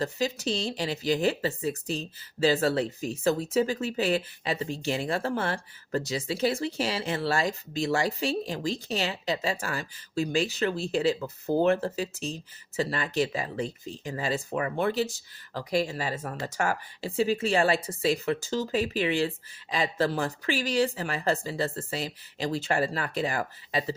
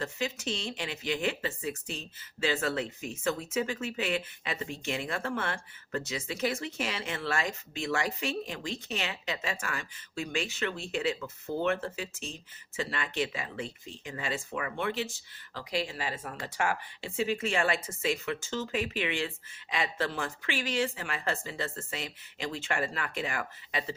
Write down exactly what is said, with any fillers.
the fifteen, and if you hit the sixteen, there's a late fee. So we typically pay it at the beginning of the month, but just in case we can, and life be lifing, and we can't at that time, we make sure we hit it before the fifteenth to not get that late fee. And that is for a mortgage, okay, and that is on the top. And typically I like to say for two pay periods at the month previous, and my husband does the same, and we try to knock it out at the